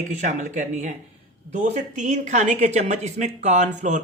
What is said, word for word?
की शामिल करनी है। दो से तीन खाने के चम्मच इसमें कॉर्नफ्लोर